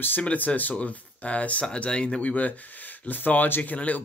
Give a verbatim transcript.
similar to sort of uh, Saturday in that we were lethargic and a little